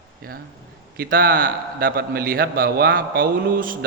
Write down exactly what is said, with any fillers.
Ya, kita dapat melihat bahwa Paulus